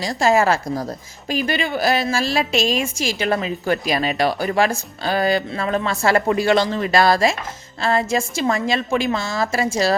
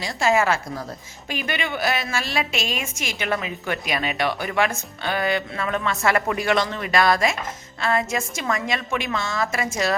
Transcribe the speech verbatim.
തയ്യാറാക്കുന്നത്. അപ്പോൾ ഇതൊരു നല്ല ടേസ്റ്റി ആയിട്ടുള്ള മെഴുക്കുവരട്ടിയാണ് കേട്ടോ. ഒരുപാട് നമ്മൾ മസാലപ്പൊടികളൊന്നും ഇടാതെ ജസ്റ്റ് മഞ്ഞൾപ്പൊടി മാത്രം ചേർ